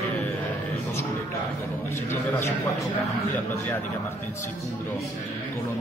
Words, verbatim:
eh, non sulle Cacolo, si giocherà su quattro campi all'Adriatica Martinsicuro,